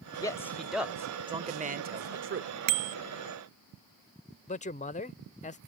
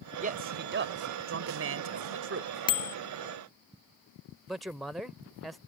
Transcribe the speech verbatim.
Yes, he does. Drunken man tells the truth. But your mother has